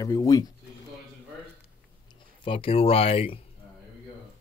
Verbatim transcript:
every week. So you going into the verse? Fucking right.